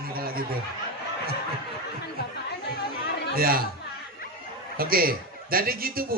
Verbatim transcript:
Ada lagi tuh. Ya. Oke, jadi gitu Bu.